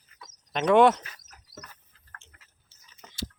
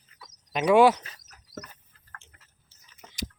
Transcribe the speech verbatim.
Tanggo.